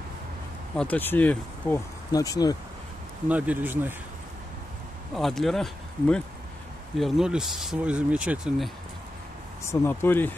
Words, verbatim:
а точнее по ночной набережной Адлера, мы вернулись в свой замечательный санаторий